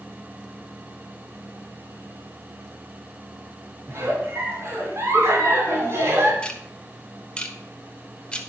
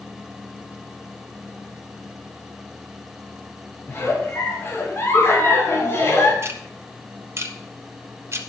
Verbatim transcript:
(no speech)